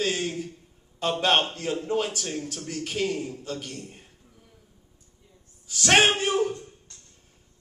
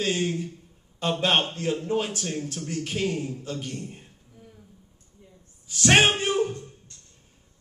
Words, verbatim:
thing about the anointing to be king again. Mm. Yes. Samuel